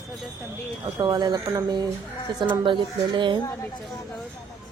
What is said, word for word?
ऑटोवाल्याला पण आम्ही त्याचा नंबर घेतलेले आहे.